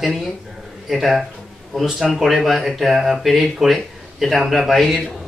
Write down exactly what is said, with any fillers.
নিয়ে এটা অনুষ্ঠান করে বা একটা প্যারেড করে, যেটা আমরা বাইরের